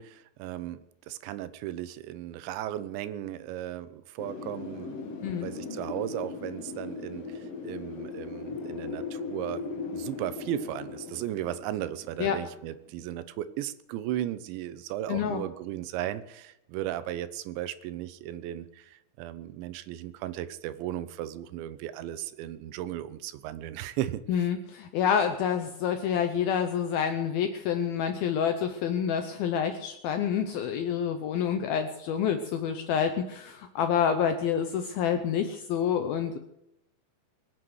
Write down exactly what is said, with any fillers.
Ähm, das kann natürlich in raren Mengen, äh, vorkommen bei Mhm. sich zu Hause, auch wenn's dann in im im in der Natur super viel vorhanden ist. Das ist irgendwie was anderes, weil da denke Ja. ich mir: „Diese Natur ist grün, sie soll auch nur Genau. grün sein“, würde aber jetzt zum Beispiel nicht in den, ähm, menschlichen Kontext der Wohnung versuchen, irgendwie alles in 'n Dschungel umzuwandeln. Mhm. Ja, da sollte ja jeder so seinen Weg finden. Manche Leute finden das vielleicht spannend, äh, ihre Wohnung als Dschungel zu gestalten, aber bei dir ist es halt nicht so und